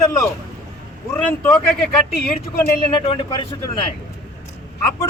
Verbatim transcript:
గుర్రం తోకకి కట్టి ఈడ్చుకొని వెళ్ళినటువంటి పరిస్థితులు ఉన్నాయి. అప్పుడు